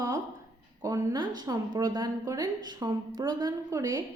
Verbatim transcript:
কন্যা সম্প্রদান করেন। সম্প্রদান করে